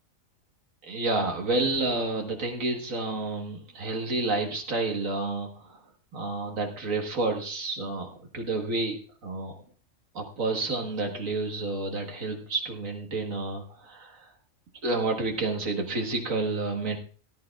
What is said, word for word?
Yeah, well, uh, the thing is, um, healthy lifestyle uh, uh, that refers uh, to the way uh, a person that lives uh, that helps to maintain uh, uh, what we can say the physical, uh, mental